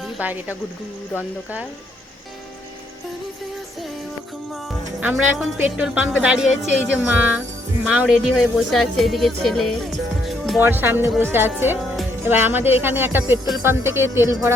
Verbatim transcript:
বাইরেটা গুড়গুড় অন্ধকার। আমরা এখন পেট্রোল পাম্পে দাঁড়িয়ে আছি। এই যে মা মাও রেডি হয়ে বসে আছে, এদিকে ছেলে বর সামনে বসে আছে। এবার আমাদের এখানে একটা পেট্রোল পাম্প থেকে তেল ভরা